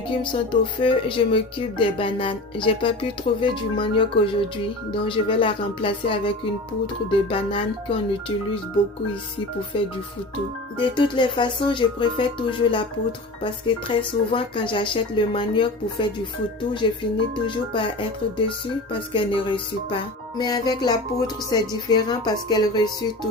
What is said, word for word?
légumes sont au feu, je m'occupe des bananes. J'ai pas pu trouver du manioc aujourd'hui, donc je vais la remplacer avec une poudre de banane qu'on utilise beaucoup ici pour faire du foutou. De toutes les façons, je préfère toujours la poudre parce que très souvent quand j'achète le manioc pour faire du foutou, je finis toujours par être déçue parce qu'elle ne reçut pas. Mais avec la poudre, c'est différent parce qu'elle reçut tout.